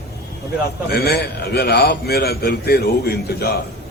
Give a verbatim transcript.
मैंने अगर आप मेरा करते रहोगे इंतजार